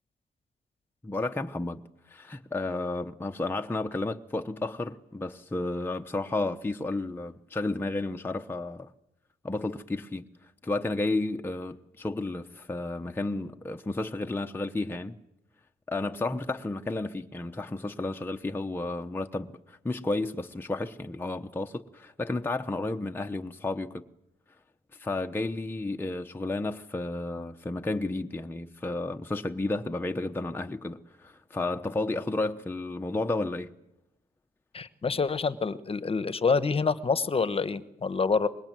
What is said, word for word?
بقولك يا محمد. آه انا بص- أنا عارف ان انا بكلمك في وقت متاخر، بس آه بصراحه في سؤال شاغل دماغي يعني، ومش عارف أ- ابطل تفكير فيه. دلوقتي انا جاي آه شغل في مكان في مستشفى غير اللي انا شغال فيها يعني. انا بصراحه مرتاح في المكان اللي انا فيه، يعني مرتاح في المستشفى اللي انا شغال فيها، ومرتب مش كويس بس مش وحش، يعني اللي هو متوسط. لكن انت عارف انا قريب من اهلي ومن اصحابي وكده. فجاي لي آه، شغلانه في آه، في مكان جديد، يعني في مستشفى جديده هتبقى بعيده جدا عن اهلي وكده. فانت فاضي اخد رايك في الموضوع ده ولا ايه؟ ماشي يا باشا، انت ال- ال- الشغلانه دي هنا في مصر ولا ايه ولا بره؟